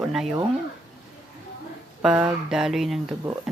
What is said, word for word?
na yung pagdaloy ng dugo.